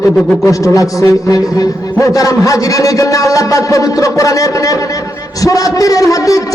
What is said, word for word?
কতটুকু কষ্ট লাগছে মুহতারাম হাজিরিন। এই জন্য আল্লাহ পাক পবিত্র কোরআনের সূরা তিনের মধ্যে